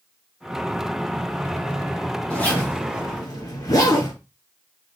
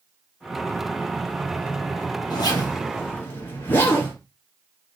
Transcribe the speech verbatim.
(no speech)